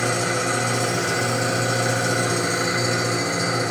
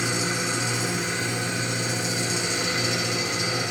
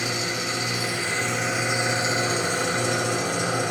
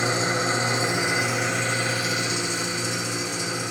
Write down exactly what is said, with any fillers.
(no speech)